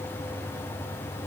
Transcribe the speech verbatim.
(no speech)